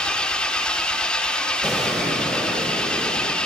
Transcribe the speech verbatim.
(no speech)